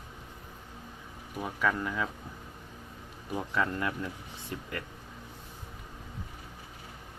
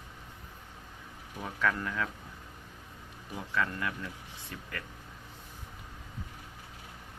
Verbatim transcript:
ตัวกันนะครับตัวกันนะครับหนึ่งสิบเอ็ด